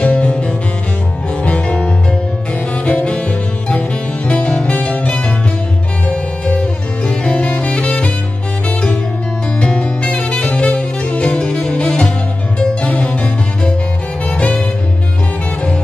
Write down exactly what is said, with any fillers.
(no speech)